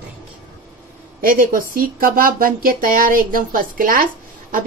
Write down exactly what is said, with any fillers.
ये देखो सीख कबाब बन के तैयार है एकदम फर्स्ट क्लास।